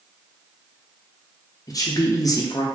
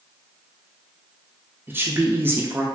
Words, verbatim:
It should be easy for